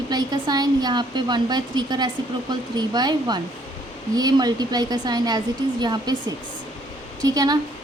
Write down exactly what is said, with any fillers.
Multiply का sign, यहाँ पे वन बाय थ्री का रेसिप्रोकल थ्री बाय वन, ये मल्टीप्लाई का साइन एज इट इज़ यहाँ पे सिक्स, ठीक है ना।